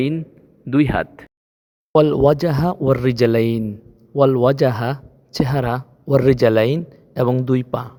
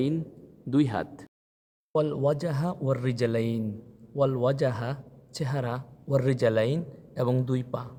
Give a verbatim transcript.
দুই হাত। ওয়াল ওয়াজাহা ওয়ার রিজালাইন, ওয়াল ওয়াজাহা চেহারা, ওয়ার রিজালাইন এবং দুই পা।